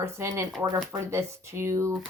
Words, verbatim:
person in order for this to